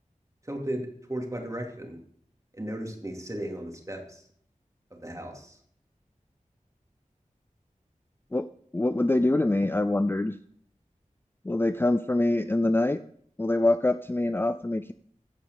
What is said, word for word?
tilted towards my direction and noticed me sitting on the steps of the house. What, what would they do to me, I wondered. Will they come for me in the night? Will they walk up to me and offer me